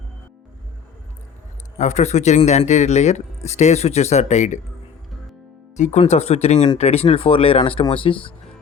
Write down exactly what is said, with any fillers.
After suturing the anterior layer, stave sutures are tied. Sequence of suturing in traditional four-layer anastomosis.